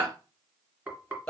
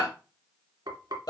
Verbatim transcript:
(no speech)